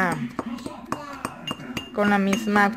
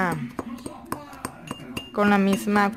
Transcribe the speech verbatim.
con la misma